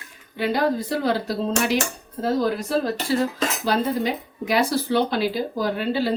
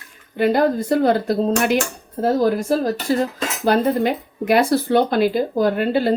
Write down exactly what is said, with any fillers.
ரெண்டாவது விசில் வர்றதுக்கு முன்னாடியே, அதாவது ஒரு விசில் வச்சு வந்ததுமே கேஸை ஸ்லோ பண்ணிவிட்டு ஒரு ரெண்டுலேருந்து